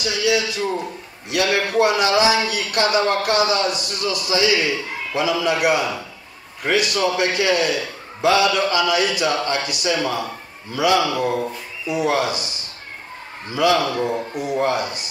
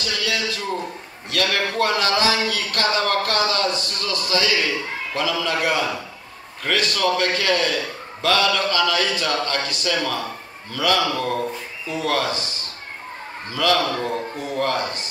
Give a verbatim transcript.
yetu yamekuwa na rangi kadha wa kadha zisizostahili kwa namna gani? Kristo wa pekee bado anaita akisema, mlango uwazi, mlango uwazi.